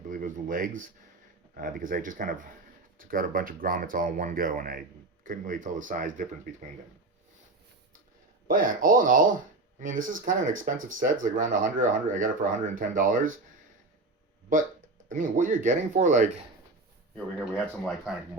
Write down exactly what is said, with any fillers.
I believe it was the legs, uh, because I just kind of took out a bunch of grommets all in one go, and I couldn't really tell the size difference between them. But yeah, all in all, I mean, this is kind of an expensive set. It's like around one hundred, one hundred. I got it for one hundred ten dollars. But I mean, what you're getting for, like, over here we have some like kind of